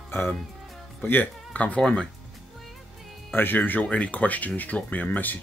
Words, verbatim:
Um, but yeah, come find me. As usual, any questions, drop me a message